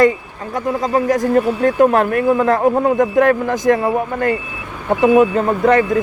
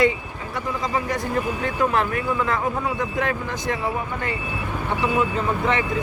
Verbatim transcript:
Ang katong nakabangga sa inyo kompleto man, maingon man na, oh, hanong drive man na siya, nga wa man ay katungod nga mag-drive diri